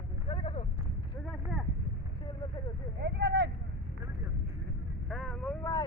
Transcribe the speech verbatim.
হ্যাঁ মমি ভাই